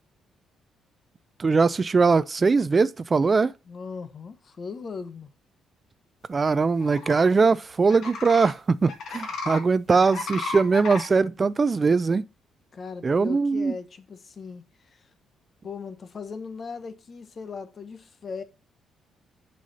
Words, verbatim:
Tu já assistiu ela seis vezes, tu falou, é? Aham, sei mesmo. Caramba, moleque, haja fôlego pra aguentar assistir a mesma série tantas vezes, hein? Cara, Eu pior que não. é, tipo assim, pô, mano, tô fazendo nada aqui, sei lá, tô de férias.